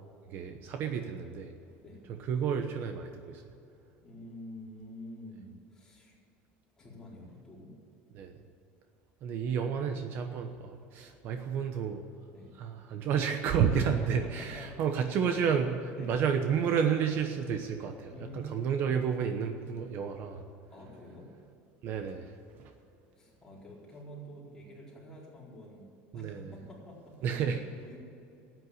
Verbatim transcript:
이게 삽입이 됐는데 네. 전 그걸 최근에 많이 듣고 있어요. 음... 네. 궁금하네요. 또. 네. 근데 이 영화는 진짜 한번 어, 마이크분도 네. 아, 안 좋아질 것 같긴 한데 한번 같이 보시면 마지막에 눈물은 흘리실 수도 있을 것 같아요. 약간 감동적인 부분이 있는 영화라. 아 그래요? 네네. 아 이렇게 어떻게 한번 또 얘기를 잘 해가지고 한번. 네. 네.